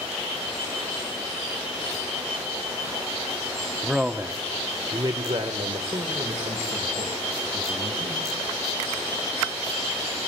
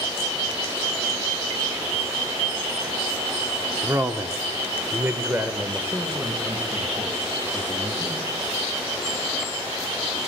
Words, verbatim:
Wrong. You may be glad I remember.